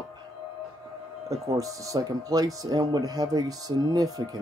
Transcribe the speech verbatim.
of course, to second place and would have a significant